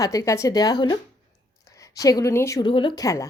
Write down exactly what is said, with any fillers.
হাতের কাছে দেওয়া হলো, সেগুলো নিয়ে শুরু হলো খেলা।